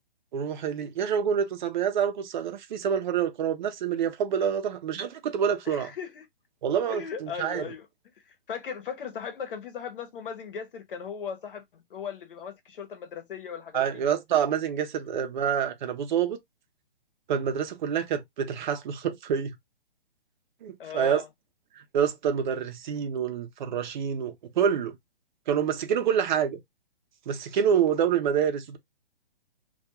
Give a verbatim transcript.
وروحي لي يا جو جملة مصعبة يا زعلكم الصقر في سما الحرية والكرامة بنفس المليان في حب الله والوطن مش عارف ليه كنت باقولها بسرعة، والله ما كنت مش أيوه، عارف. أيوه. فاكر فاكر صاحبنا كان في صاحبنا اسمه مازن جاسر كان هو صاحب هو اللي بيبقى ماسك الشرطة المدرسية والحاجات أيوه دي. يا اسطى مازن جاسر بقى كان أبوه ضابط، فالمدرسة كلها كانت بتلحس له حرفيًا. فيا اسطى آه. يا اسطى المدرسين والفراشين و وكله، كانوا ممسكينه كل حاجة، ممسكينه دوري المدارس ود